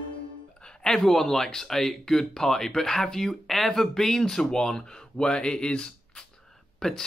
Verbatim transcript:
Everyone likes a good party, but have you ever been to one where it is particularly